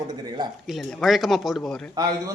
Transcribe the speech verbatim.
போட்டுக்கிறீங்களா? இல்லை இல்லை, வழக்கமாக போடுபவர்.